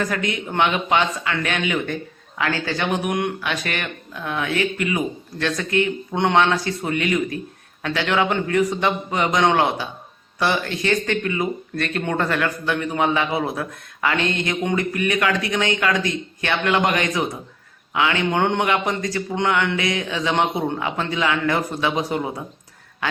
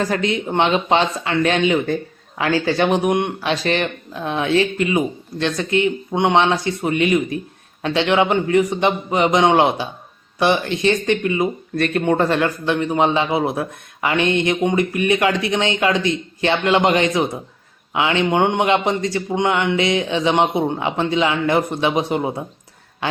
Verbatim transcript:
साठी मागं पाच अंडे आणले होते आणि त्याच्यामधून असे एक पिल्लू ज्याचं की पूर्ण मान अशी सोललेली होती आणि त्याच्यावर आपण व्हिडिओ सुद्धा बनवला होता. तर हेच ते पिल्लू जे की मोठं झाल्यावर सुद्धा मी तुम्हाला दाखवलं होतं. आणि हे कोंबडी पिल्ले काढती की नाही काढती हे आपल्याला बघायचं होतं आणि म्हणून मग आपण तिचे पूर्ण अंडे जमा करून आपण तिला अंड्यावर सुद्धा बसवलं होतं.